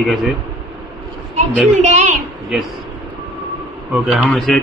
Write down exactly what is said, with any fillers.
ঠিক আছে, yes okay हम ऐसे